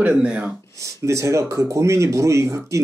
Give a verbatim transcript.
버렸네요. 근데 제가 그 고민이 무르익긴